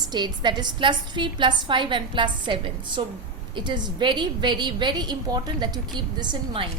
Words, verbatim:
states, that is plus three, plus five and plus seven. So it is very very very important that you keep this in mind.